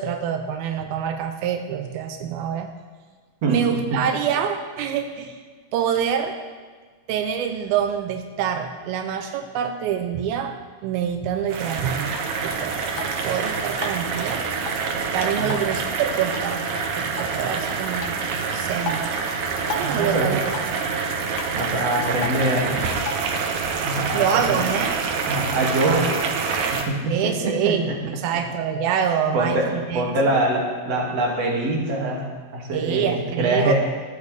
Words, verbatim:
trato de poner no tomar café, lo que estoy haciendo ahora. Me gustaría poder tener el don de estar la mayor parte del día meditando y trabajando. Poder estar tranquila. También lo que súper cuesta. Lo hago, ¿eh? ¿Ayuda? Sí, sí. O sea, esto que hago. Ponte, ponte la, la, la pelita. Sí, creas que